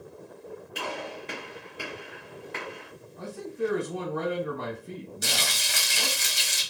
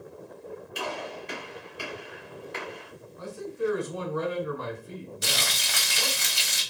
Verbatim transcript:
I think there is one right under my feet now.